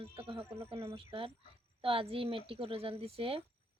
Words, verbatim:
সকলোকে নমস্কাৰ। তো আজি মেট্ৰিকৰ ৰিজাল্ট দিছে,